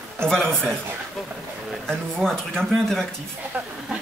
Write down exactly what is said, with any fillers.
On va le refaire. À nouveau, un truc un peu interactif.